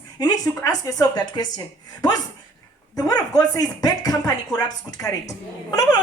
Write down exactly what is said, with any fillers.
You need to ask yourself that question. Because the word of God says bad company corrupts good character.